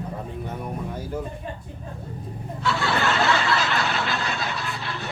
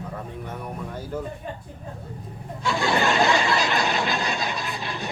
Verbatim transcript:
Maraming langaw mga idol.